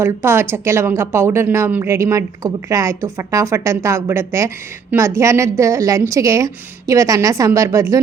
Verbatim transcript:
ಸ್ವಲ್ಪ ಚಕ್ಕೆ ಲವಂಗ ಪೌಡರ್ನ ರೆಡಿ ಮಾಡಿ ಇಟ್ಕೊಬಿಟ್ರೆ ಆಯಿತು, ಫಟಾಫಟ್ ಅಂತ ಆಗಿಬಿಡುತ್ತೆ. ಮಧ್ಯಾಹ್ನದ ಲಂಚ್ಗೆ ಇವತ್ತು ಅನ್ನ ಸಾಂಬಾರು ಬದಲು